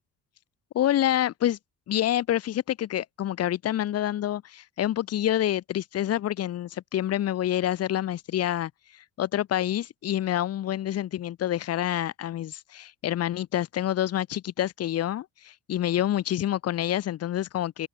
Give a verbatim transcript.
Hola, pues bien, pero fíjate que, que como que ahorita me anda dando hay un poquillo de tristeza porque en septiembre me voy a ir a hacer la maestría a otro país y me da un buen de sentimiento dejar a, a mis hermanitas. Tengo dos más chiquitas que yo y me llevo muchísimo con ellas, entonces como que